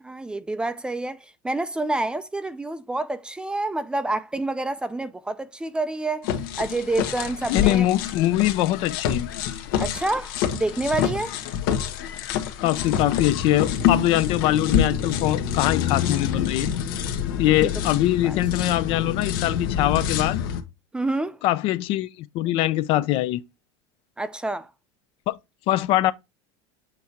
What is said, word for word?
हाँ, ये भी बात सही है। मैंने सुना है उसके रिव्यूज बहुत अच्छे हैं, मतलब एक्टिंग वगैरह सबने बहुत अच्छी करी है। अजय देवगन नहीं सबने। नहीं, मूवी बहुत अच्छी है। अच्छा, देखने वाली है। काफ़ी काफ़ी अच्छी है। आप तो जानते हो बॉलीवुड में आजकल कौन कहाँ ही खास मूवी बन रही है। ये ये तो अभी बात रिसेंट में आप जान लो ना, इस साल की छावा के बाद हम्म। काफ़ी अच्छी स्टोरी लाइन के साथ ही आई है। अच्छा। First part